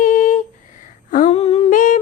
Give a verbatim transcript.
Ambe